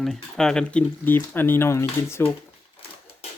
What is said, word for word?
นี่พากันกินดิบอันนี้น้องนี่กินสุก